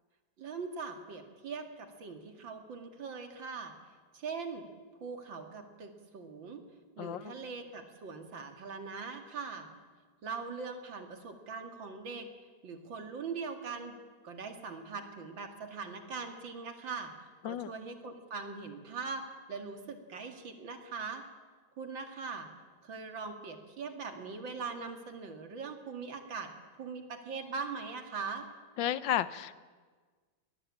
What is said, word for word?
เริ่มจากเปรียบเทียบกับสิ่งที่เขาคุ้นเคยค่ะ เช่นภูเขากับตึกสูง หอ๋อรือทะเลกับสวนสาธารณะค่ะเล่าเรื่องผ่านประสบการณ์ของเด็กหรือคนรุ่นเดียวกันก็ได้สัมผัสถึงแบบสถานการณ์จริงนะคะก็ช่วยอาให้คนฟังเห็นภาพและรู้สึกใกล้ชิดนะคะคุณนะคะเคยลองเปรียบเทียบแบบนี้เวลานำเสนอเรื่องภูมิอากาศภูมิประเทศบ้างไหมอะคะ เคยค่ะ